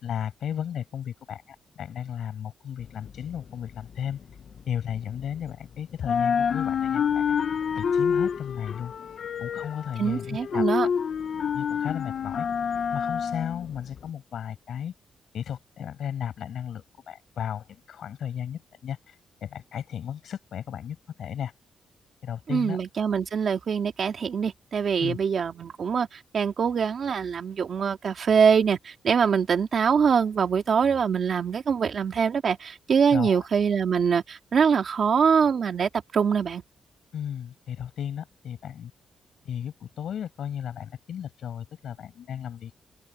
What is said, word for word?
là cái vấn đề công việc của bạn á, bạn đang làm một công việc làm chính, một công việc làm thêm, điều này dẫn đến cho bạn cái cái thời gian của cái khoảng thời gian của bạn á, bị chiếm hết trong ngày luôn, cũng không có thời Chính gian để xác luôn đó. nên cũng khá là mệt mỏi. Mà không sao, mình sẽ có một vài cái kỹ thuật để bạn có thể nạp lại năng lượng của bạn vào những khoảng thời gian nhất định nha, để bạn cải thiện vấn sức khỏe của bạn nhất có thể nè. Thì đầu tiên Ừm, đó bạn cho mình xin lời khuyên để cải thiện đi, tại vì ừm, bây giờ mình cũng, ơ, đang cố gắng là lạm dụng, ơ, cà phê nè, để mà mình tỉnh táo hơn vào buổi tối để mà mình làm cái công việc làm thêm đó bạn, chứ á nhiều rồi, khi là mình, à, rất là khó mà để tập trung nè bạn. ừm, thì đầu tiên đó thì bạn thì cái buổi tối là coi như là bạn đã kín lịch rồi, tức là bạn đang làm việc